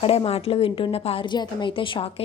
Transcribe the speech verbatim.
అక్కడే మాటలు వింటున్న పారిజాతం అయితే షాక్